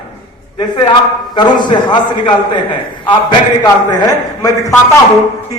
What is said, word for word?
जैसे आप करुण से हास्य निकालते हैं, आप व्यंग निकालते हैं, मैं दिखाता हूं कि